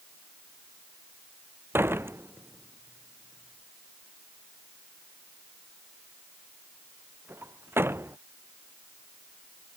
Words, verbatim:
(no speech)